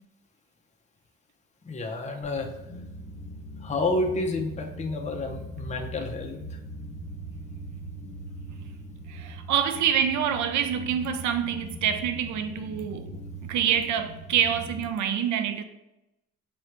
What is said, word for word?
Yeah, and uh, how it is impacting our um, mental health. Obviously, when you are always looking for something, it's definitely going to create a chaos in your mind, and it